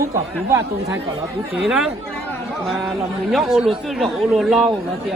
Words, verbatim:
có cú ba tuần thay có là cú chế đó mà là mình nhóc ô lúa tươi rộ ô lúa lau nó